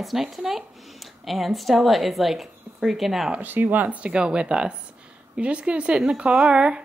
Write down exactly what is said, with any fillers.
night tonight, and Stella is like freaking out. She wants to go with us. You're just gonna sit in the car.